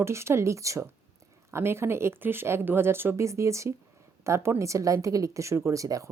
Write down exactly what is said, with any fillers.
নোটিশটা লিখছো, আমি এখানে একত্রিশ এক দু হাজার চব্বিশ দিয়েছি, তারপর নিচের লাইন থেকে লিখতে শুরু করেছি। দেখো